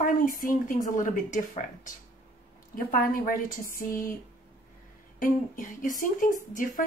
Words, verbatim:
finally seeing things a little bit different. You're finally ready to see, and you're seeing things different